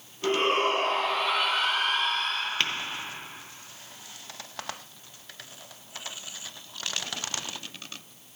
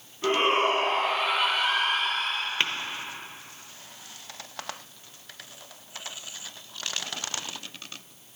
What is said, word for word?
(no speech)